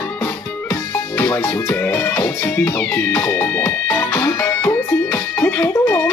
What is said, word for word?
呢位小姐好似邊度見過喎？嚇，公子，你睇到我？